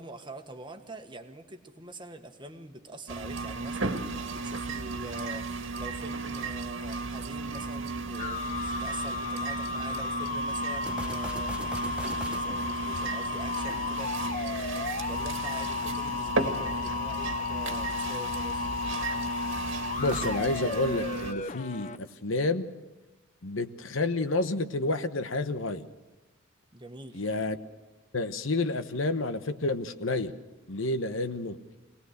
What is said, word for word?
مؤخرا. طب هو انت يعني ممكن تكون مثلا الافلام بتاثر عليك، يعني مثلا تشوف لو فيلم حزين مثلا بتاثر بتتعاطف معاه، لو فيلم مثلا او في اكشن كده، ولا انت عادي كله بالنسبه لك ان هو اي حاجه تساوي؟ بص انا عايز اقول لك ان في افلام بتخلي نظرة الواحد للحياة تتغير. جميل. يعني تأثير الأفلام على فكرة مش قليل، ليه؟ لأنه